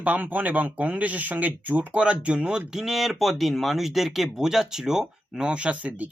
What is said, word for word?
বামফ্রন্ট এবং কংগ্রেসের সঙ্গে জোট করার জন্য দিনের পর দিন মানুষদেরকে বোঝাচ্ছিল নওশাদ সিদ্দিকী।